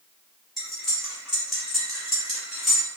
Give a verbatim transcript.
(no speech)